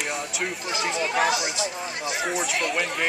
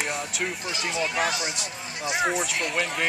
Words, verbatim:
Uh, two first-team all-conference uh, forwards for Wingate.